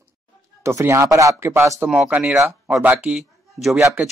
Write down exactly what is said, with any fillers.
तो फिर यहाँ पर आपके पास तो मौका नहीं रहा, और बाकी जो भी आपके